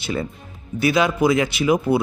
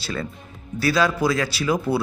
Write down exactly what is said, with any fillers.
ছিলেন। দিদার পড়ে যাচ্ছিল পুরো